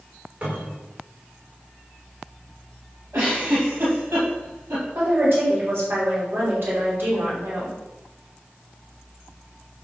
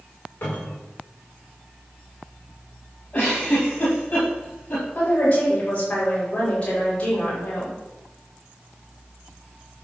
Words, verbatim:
Whether her ticket was by way of Wilmington I do not know.